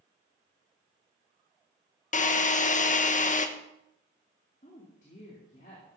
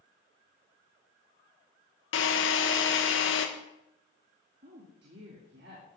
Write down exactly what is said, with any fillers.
Oh dear, yes.